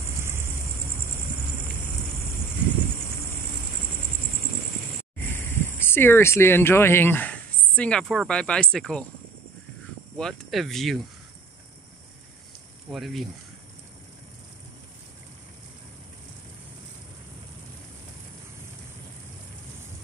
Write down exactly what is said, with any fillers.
Seriously enjoying Singapore by bicycle. What a view. What a view.